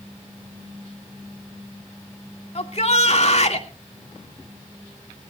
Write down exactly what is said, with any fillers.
Oh, God!